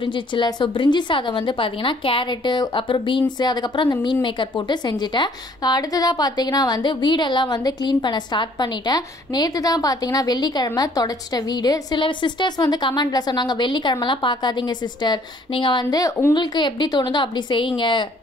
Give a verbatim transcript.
புரிஞ்சிச்சுல. So பிரிஞ்சி சாதம் வந்து பார்த்தீங்கன்னா கேரட்டு அப்புறம் பீன்ஸு அதுக்கப்புறம் அந்த மீன் மேக்கர் போட்டு செஞ்சுட்டேன். அடுத்ததாக பார்த்தீங்கன்னா வந்து வீடெல்லாம் வந்து க்ளீன் பண்ண ஸ்டார்ட் பண்ணிட்டேன். நேற்று தான் பார்த்தீங்கன்னா வெள்ளிக்கிழமை தொடச்சிட்ட வீடு. சில சிஸ்டர்ஸ் வந்து கமெண்ட்டில் சொன்னாங்க வெள்ளிக்கிழமெல்லாம் பார்க்காதீங்க சிஸ்டர், நீங்கள் வந்து உங்களுக்கு எப்படி தோணுதோ அப்படி செய்யுங்க,